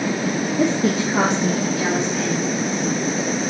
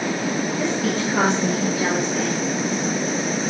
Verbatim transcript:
This speech caused me a jealous pang.